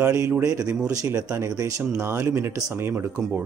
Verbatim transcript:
ബംഗാളിയിലൂടെ രതിമൂർച്ചയിലെത്താൻ ഏകദേശം നാല് മിനിറ്റ് സമയമെടുക്കുമ്പോൾ